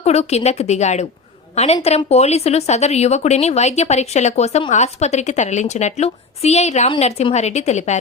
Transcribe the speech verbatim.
యువకుడు కిందకి దిగాడు. అనంతరం పోలీసులు సదరు యువకుడిని వైద్య పరీక్షల కోసం ఆసుపత్రికి తరలించినట్లు సీఐ రామ్ నరసింహారెడ్డి తెలిపారు.